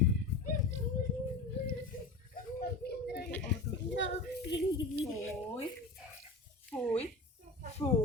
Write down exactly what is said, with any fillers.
Phủi. Phủi. Phủi.